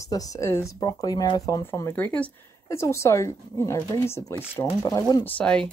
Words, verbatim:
This is Broccoli Marathon from McGregor's. It's also, you know, reasonably strong, but I wouldn't say